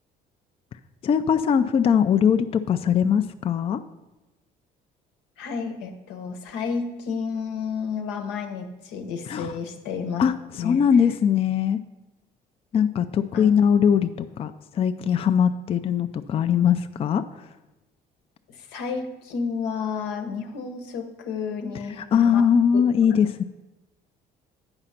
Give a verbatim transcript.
さやかさん、普段お料理とかされますか？はい、えっと、最近は毎日自炊していますあ、そうなね。んですね。なんか得意あ、なお料理とか、最近ハマってるのとかありますか？最近は日本食にハマっていああー、いいます。です。